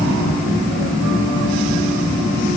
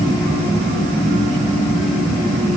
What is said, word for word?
(no speech)